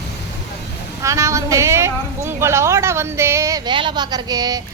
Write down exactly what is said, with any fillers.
ஆனால் வந்து உங்களோட வந்து வேலை பார்க்கறக்கு